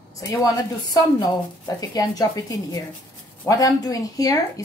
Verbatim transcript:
So you want to do some now that you can drop it in here. What I'm doing here is